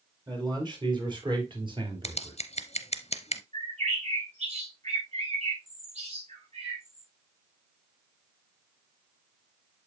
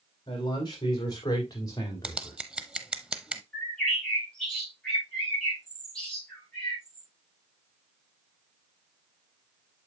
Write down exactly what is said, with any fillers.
At lunch, these were scraped and sandpapered.